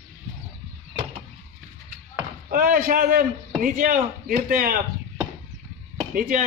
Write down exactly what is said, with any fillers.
ओए शाहजहान नीचे आओ, गिरते हैं आप, नीचे आ।